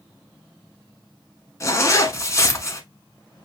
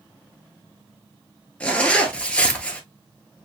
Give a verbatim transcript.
(no speech)